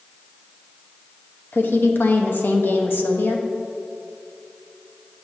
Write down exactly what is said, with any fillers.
Could he be playing the same game with Sylvia?